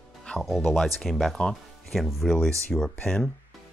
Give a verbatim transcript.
how all the lights came back on. You can release your pin